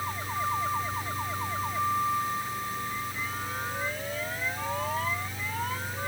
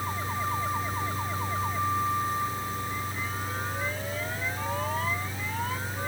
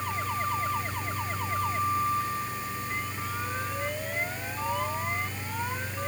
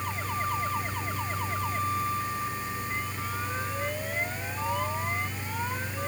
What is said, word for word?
(no speech)